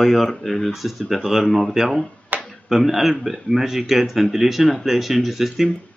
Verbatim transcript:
غير السيستم بتاعته، غير النوع بتاعه. فمن قلب ماجيك كاد فنتيليشن هتلاقي change system.